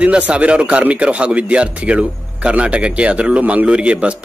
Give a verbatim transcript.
ಸಾವಿರಾರು ಕಾರ್ಮಿಕರು ಹಾಗೂ ವಿದ್ಯಾರ್ಥಿಗಳು ಕರ್ನಾಟಕಕ್ಕೆ ಅದರಲ್ಲೂ ಮಂಗಳೂರಿಗೆ ಬಸ್